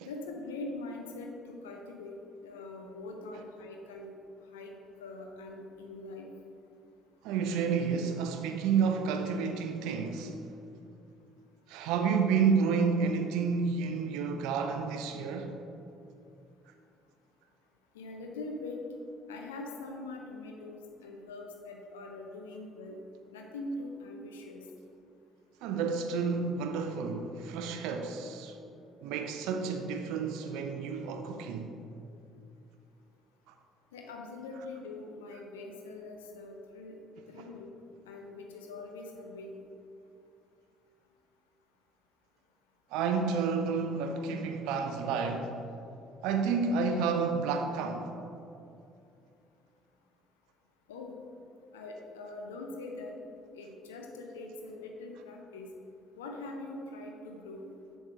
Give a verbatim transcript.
That's a great mindset to cultivate, uh, both on hike and hike uh, and in life. It really is. Uh, speaking of cultivating things, have you been growing anything in your garden this year? Yeah, a little bit. I have some uh, tomatoes and herbs that are uh, doing well. Nothing too ambitious. And that's still wonderful. Fresh herbs make such a difference when you are cooking. They absolutely do. My basil is uh, thrill, thriving, and which is always a win. I'm terrible at keeping plants alive. I think I have a black thumb. Oh, I uh, don't say that. It just uh, takes a little practice. What have you tried to grow?